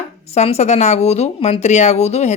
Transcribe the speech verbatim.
ಸಂಸದನಾಗುವುದು, ಮಂತ್ರಿಯಾಗುವುದು